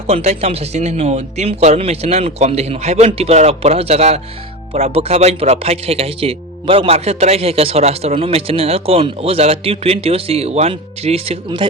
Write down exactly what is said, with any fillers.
kontai tam sasine no tim koron mechana no kom de no haibon tipara rok pora jaga pora bukha bain pora fight khai kai che borok market try khai ka sorastro no mechana kon o jaga T twenty o si one three six umthai